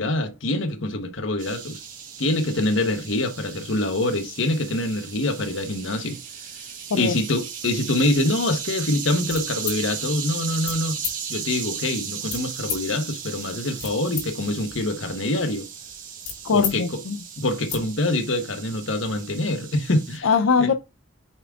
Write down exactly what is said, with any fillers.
tiene que consumir carbohidratos, tiene que tener energía para hacer sus labores, tiene que tener energía para ir al gimnasio. Y si, tú, y si tú me dices, no, es que definitivamente los carbohidratos, no, no, no, no. Yo te digo, ok, no consumas carbohidratos, pero me haces el favor y te comes un kilo de carne diario. Porque, porque con un pedacito de carne no te vas a mantener. Ajá.